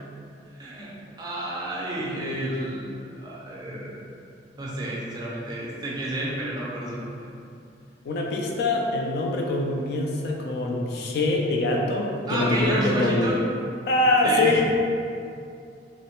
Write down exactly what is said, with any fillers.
Ay, el, ah, no sé, sinceramente, sé quién es, pero no me acuerdo su nombre. Una pista, el nombre comienza con G de gato y Ah, ok, termina George Washington. con... ¡Ah, sí!